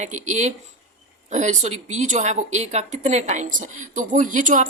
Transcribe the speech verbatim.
कि ए sorry B जो है वो ए का कितने टाइम्स है, तो वो ये जो आप